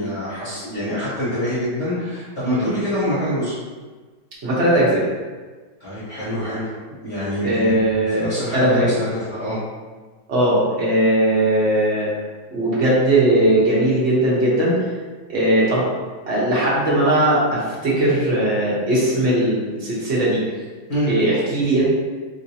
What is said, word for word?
أنا حس يعني أخدت انتباهي جدًا، طب ما تقول لي كده هُم كام جزء؟ هُم تلات أجزاء. طيب حلو، حلو، يعني في آآ نفس الحاجات تلات اللي أنا أجزاء. سألتها آه. آه، آآ وبجد جميل جدًا، جدًا. آآ طب لحد ما أنا أفتكر اسم السلسلة دي، إمم. آآ احكِ لي أنت